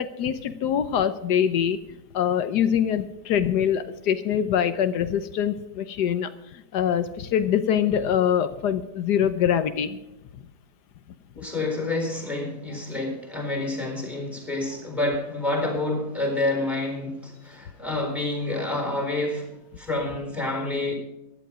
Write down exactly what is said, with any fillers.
at least two hours daily uh, using a treadmill, stationary bike, and resistance machine, uh, specially designed uh, for zero gravity. So exercise is like is like a medicines in space. But what about uh, their mind uh, being uh, away f- from family?